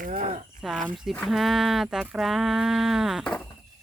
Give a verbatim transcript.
สามสิบห้าตะกร้า